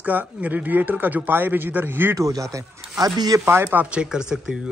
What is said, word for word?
इसका रेडिएटर का जो पाइप है जिधर हीट हो जाता है। अभी ये पाइप आप चेक कर सकते हो।